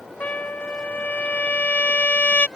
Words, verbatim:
(no speech)